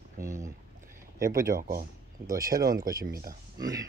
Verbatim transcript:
음, 예쁘죠? 또 새로운 꽃입니다.